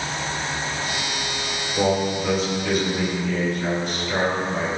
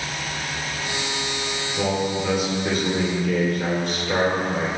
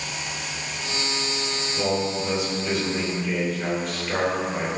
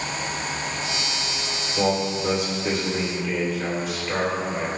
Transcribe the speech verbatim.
Well, let's physically engage. I would start by